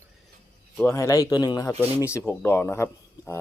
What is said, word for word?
ตัวไฮไลท์อีกตัวหนึ่งนะครับตัวนี้มีสิบหกดอกนะครับ